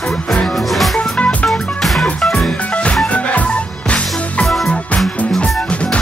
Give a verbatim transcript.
(no speech)